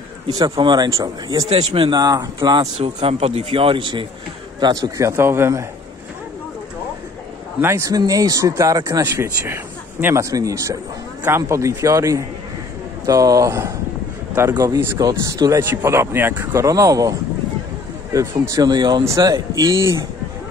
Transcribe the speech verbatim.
i sok pomarańczowy. Jesteśmy na placu Campo di Fiori, czyli placu kwiatowym. Najsłynniejszy targ na świecie. Nie ma słynniejszego. Campo di Fiori to targowisko od stuleci, podobnie jak Koronowo, funkcjonujące i